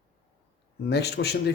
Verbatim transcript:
next question